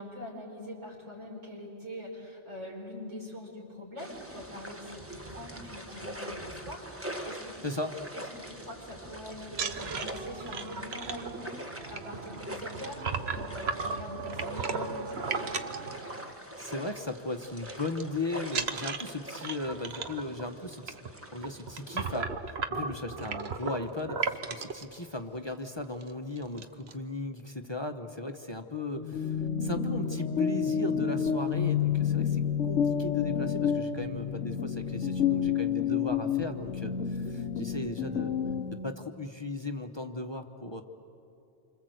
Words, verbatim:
un peu analysé par toi-même quelle était euh, l'une des sources du problème. Tu as parlé de cette étrange motivation de soi. C'est ça. Est-ce que tu crois que ça pourrait être placé sur un moment à partir de sept heures? C'est vrai que ça pourrait être une bonne idée, mais j'ai un peu ce petit, euh, bah, du coup, j'ai un peu ce petit, on va dire ce petit kiff à, en plus je me suis acheté un gros iPad, donc ce petit kiff à me regarder ça dans mon lit en mode cocooning, et cetera. Donc c'est vrai que c'est un peu, c'est un peu mon petit plaisir de la soirée, donc c'est vrai que c'est compliqué de déplacer parce que j'ai quand même, pas des fois c'est avec les études, donc j'ai quand même des devoirs à faire, donc euh, j'essaye déjà de ne pas trop utiliser mon temps de devoir pour